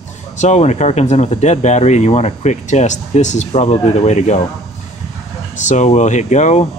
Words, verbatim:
So when a car comes in with a dead battery and you want a quick test, this is probably the way to go. So we'll hit go.